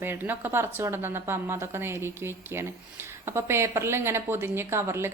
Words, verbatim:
പേട്ടനൊക്കെ പറിച്ചു കൊണ്ടുവന്നപ്പോൾ അമ്മ അതൊക്കെ നേരേക്ക് വെക്കുകയാണ്. അപ്പോൾ പേപ്പറിൽ ഇങ്ങനെ പൊതിഞ്ഞ് കവറിൽ